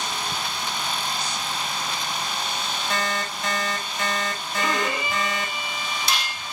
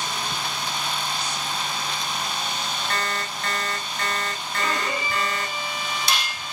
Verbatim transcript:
(no speech)